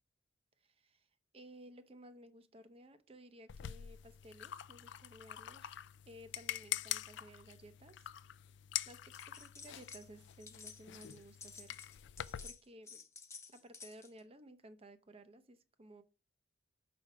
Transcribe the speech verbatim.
Eh, lo que más me gusta hornear, yo diría que pasteles, me gusta hornearlos. Eh, también me encanta hacer galletas. Más que yo creo que galletas es, es lo que más me gusta hacer. Porque aparte de hornearlas, me encanta decorarlas y es como